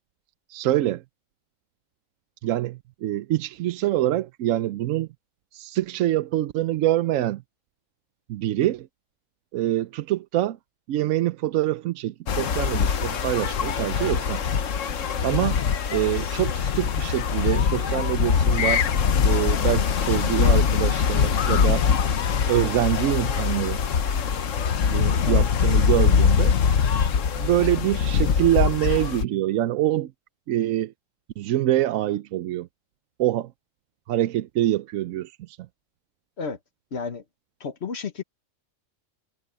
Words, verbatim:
Söyle. Yani e, içgüdüsel olarak yani bunun sıkça yapıldığını görmeyen biri e, tutup da yemeğinin fotoğrafını çekip sosyal medyada paylaşmayı tercih etmez. Ama e, çok sık bir şekilde sosyal medyasında e, belki sevdiği arkadaşlarına ya da özlendiği insanları e, yaptığını gördüğünde böyle bir şekillenmeye giriyor. Yani o e, zümreye ait oluyor. O ha- hareketleri yapıyor diyorsun sen. Evet. Yani toplumu şekil